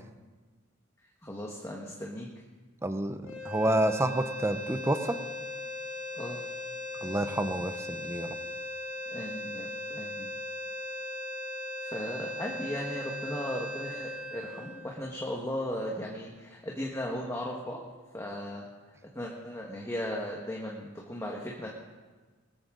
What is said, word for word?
خلاص انا مستنيك. ال- هو صاحبك انت بتقول توفى؟ اه. الله يرحمه ويحسن اليه يا رب. امين يا رب امين. فعادي يعني ربنا ربنا يرحمه، واحنا ان شاء الله يعني ادينا اهو نعرف بعض، فاتمنى ان هي دايما تكون معرفتنا